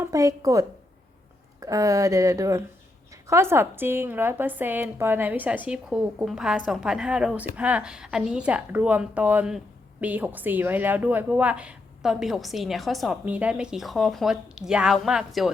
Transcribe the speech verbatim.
ไปกดเอ่อเดี๋ยวดูข้อสอบจริง ร้อยเปอร์เซ็นต์ ป.ในวิชาชีพครูกุมภาพันธ์สองพันห้าร้อยหกสิบห้าอันนี้จะรวมตอนปีหกสิบสี่ไว้แล้วด้วยเพราะว่าตอนปีหกสิบสี่เนี่ยข้อสอบมีได้ไม่กี่ข้อเพราะว่ายาวมากโจ